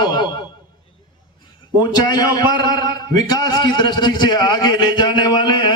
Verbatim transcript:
ऊंचाइयों पर विकास की दृष्टि से आगे ले जाने वाले